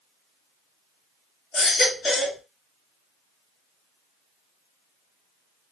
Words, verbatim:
(no speech)